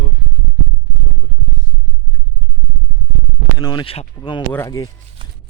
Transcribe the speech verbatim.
জঙ্গল। এখানে অনেক সাপ পোকামাকড় আগে